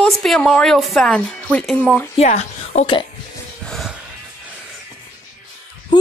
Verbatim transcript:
Must be a Mario fan. Wait, in more. Yeah, okay.